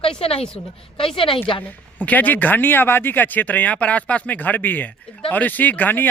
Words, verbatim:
कैसे नहीं सुने, कैसे नहीं जाने। मुखिया जी, घनी आबादी का क्षेत्र है, यहाँ पर आसपास में घर भी है और इसी घनी